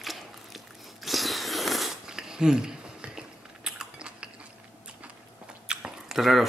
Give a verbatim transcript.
Hmm. Está raro.